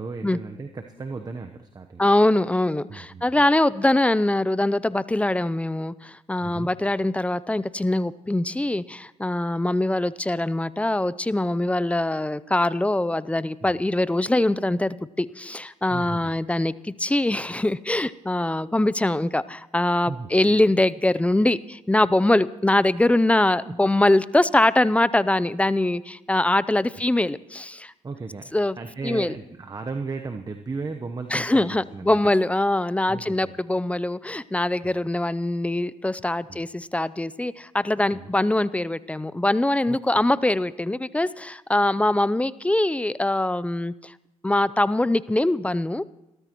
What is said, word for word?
So, హ్మ్. ఏంటిదంటే ఖచ్చితంగా వద్దనే అంటారు స్టార్టింగ్‌లో. అవును. అవును. హుహు. అట్లానే వద్దనే అన్నారు. దాని తర్వాత బతిలాడాము మేము. ఆహ్, హుహు. బతిలాడిన తర్వాత ఇంక చిన్నగా ఒప్పించి ఆహ్, మమ్మీ వాళ్ళొచ్చారనమాట. వచ్చి మా మమ్మీ వాళ్ళ కార్‌లో అది దానికి పది హ్మ్. ఇరవై రోజులు అయ్యుంటది అంతే అది పుట్టి. హుహుహు. ఆహ్, దాన్నెక్కిచ్చి ఆహ్, పంపించాము ఇంకా. ఆహ్, హుహు. ఎళ్ళిన దగ్గర నుండి నా బొమ్మలు, నా దగ్గరున్న బొమ్మలతో స్టార్ట్ అనమాట దాని దాని ఆహ్, ఆటలు అది ఫీమేల్. ఓకే. ఓకే. సో, అంటే ఫీమేల్. ఆరంగేటం డెబ్యూయే బొమ్మలతోని స్టార్ట్ చేసిందన్నమాట. బొమ్మలు. ఆ! నా ఓకేకే. చిన్నప్పుడు బొమ్మలు, నా దగ్గరున్నవన్నీతో స్టార్ట్ హ్మ్. చేసి, స్టార్ట్ చేసి అట్లా దానికి హ్మ్. బన్ను అని పేరు పెట్టాము. బన్ను అని ఎందుకు ఓకే. అమ్మ పేరు పెట్టింది. బికాజ్ ఆహ్, మా మమ్మీకి ఆహ్, హ్మ్, మా తమ్ముడు నిక్ నేమ్ బన్ను.